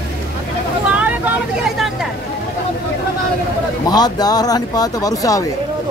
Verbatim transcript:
මහා ධාරානිපාත වරුසාවේ